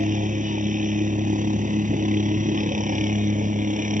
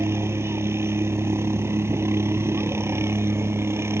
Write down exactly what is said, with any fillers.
(no speech)